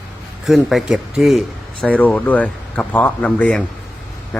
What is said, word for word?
ขึ้นไปเก็บที่ไซโรด้วยกระเพาะลำเลียง